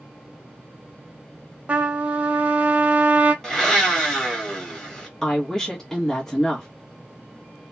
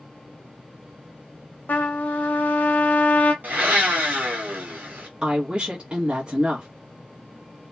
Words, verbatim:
I wish it, and that's enough.